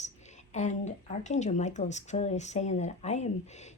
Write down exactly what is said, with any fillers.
And Archangel Michael is clearly saying that I am